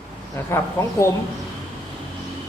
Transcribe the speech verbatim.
นะครับของผม